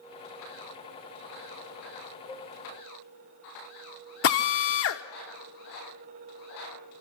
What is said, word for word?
(no speech)